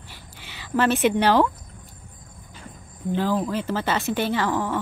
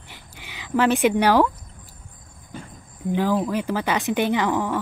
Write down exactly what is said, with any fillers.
Mommy said no. No. Uy, tumataas yung tenga. Oo.